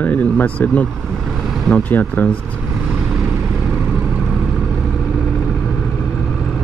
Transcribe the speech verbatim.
Mais cedo não, não tinha trânsito.